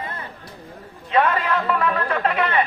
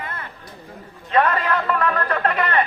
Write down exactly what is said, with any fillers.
ಯಾರ್ಯಾರು ನನ್ನ ಜೊತೆಗೆ